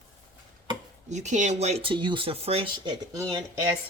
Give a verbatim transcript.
You can wait to use some fresh at the end as